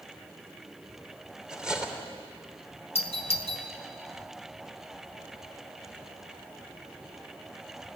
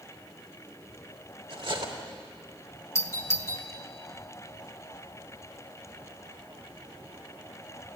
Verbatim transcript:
(no speech)